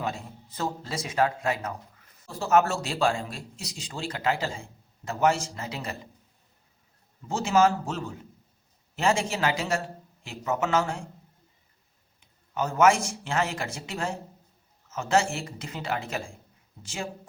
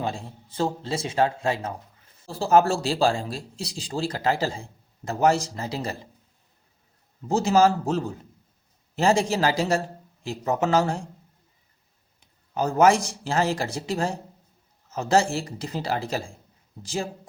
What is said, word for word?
वाले हैं। So let's start right now. दोस्तों आप लोग देख पा रहे होंगे इस स्टोरी का टाइटल है द वाइज नाइटिंगेल, बुद्धिमान बुलबुल। यहाँ देखिए नाइटिंगेल एक प्रॉपर नाउन है और वाइज यहाँ एक एडजेक्टिव है और द एक डिफिनिट आर्टिकल है। जब